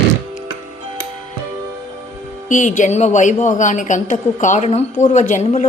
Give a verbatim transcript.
ఈ జన్మ వైభోగానికంతకు కారణం పూర్వజన్మలో